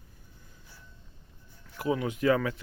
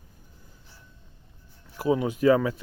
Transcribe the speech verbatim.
Конус діаметр